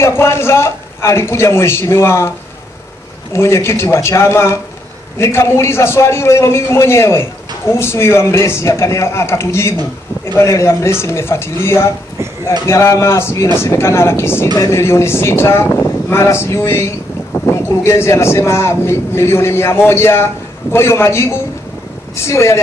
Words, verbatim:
Ya kwanza alikuja mheshimiwa mwenyekiti wa chama, nikamuuliza swali hilo hilo mimi mwenyewe kuhusu hiyo ambresi, akatujibu e bwana, ile ambresi nimefuatilia gharama sijui inasemekana laki sita milioni sita, mara sijui mkurugenzi anasema milioni mia moja. Kwa hiyo majibu sio yale